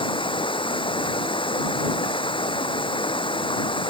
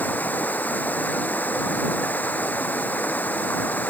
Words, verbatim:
(no speech)